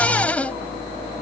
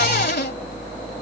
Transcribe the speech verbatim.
(no speech)